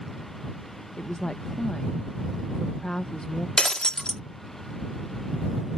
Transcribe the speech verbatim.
It was like flying, for the path was walking.